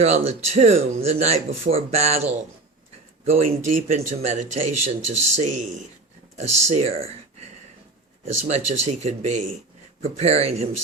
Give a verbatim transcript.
on the tomb the night before battle, going deep into meditation to see a seer as much as he could be, preparing himself.